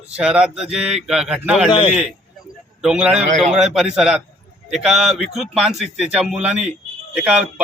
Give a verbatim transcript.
शहरात जे घटना घडलेली आहे डोंगराळे डोंगराळे परिसरात एका विकृत मानसिकतेच्या मुलांनी एका